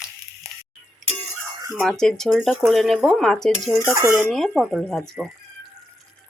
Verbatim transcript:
মাছের ঝোলটা করে নেব। মাছের ঝোলটা করে নিয়ে পটল ভাজবো।